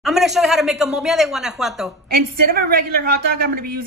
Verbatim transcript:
I'm gonna show you how to make a momia de Guanajuato. Instead of a regular hot dog, I'm gonna be using